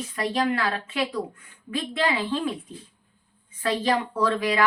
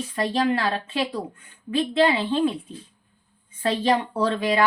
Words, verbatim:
संयम ना रखे तो विद्या नहीं मिलती। संयम और वैराग्य